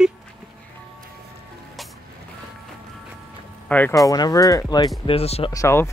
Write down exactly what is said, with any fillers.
Alright, Carl, whenever like there's a sh shallow